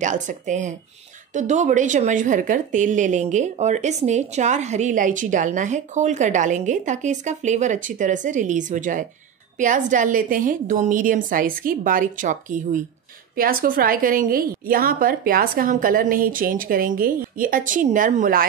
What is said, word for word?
डाल सकते हैं। तो दो बड़े चम्मच भरकर तेल ले लेंगे और इसमें चार हरी इलायची डालना है, खोल कर डालेंगे ताकि इसका फ्लेवर अच्छी तरह से रिलीज़ हो जाए। प्याज डाल लेते हैं, दो मीडियम साइज़ की बारीक चॉप की हुई। प्याज को फ्राई करेंगे। यहाँ पर प्याज का हम कलर नहीं चेंज करेंगे, ये अच्छी नर्म मुलायम